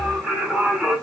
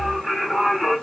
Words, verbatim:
(no speech)